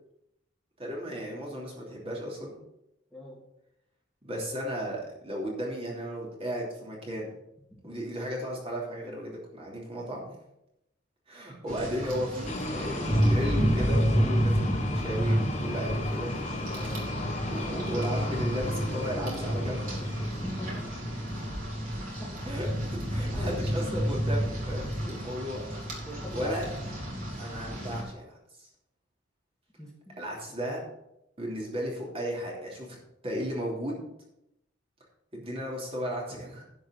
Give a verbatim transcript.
تقريبا يعني معظم الناس ما بتحبهاش اصلا. اه. بس انا لو قدامي، يعني انا لو قاعد في مكان، ودي دي حاجه اتعرضت عليا في حاجه غريبه جدا. كنا قاعدين في مطعم، وبعدين هو في جريل كده، وكله دافن شاوي وكل حاجه حلوه، والعبد لله ماسك طبق العدس على جنب. محدش اصلا مهتم، فاهم الموضوع. وانا انا بعشق العدس. العدس ده بالنسبه لي فوق اي حاجه. اشوف انت ايه اللي موجود، اديني انا بس طبق العدس كده.